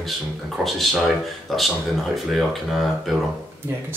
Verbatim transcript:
and, and crosses, so that's something that hopefully I can uh, build on. Yeah, good.